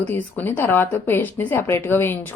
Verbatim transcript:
తీసుకుని తర్వాత పేస్ట్ ని సెపరేట్ గా వేయించుకోవాలి.